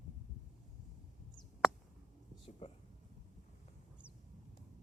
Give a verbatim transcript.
Super.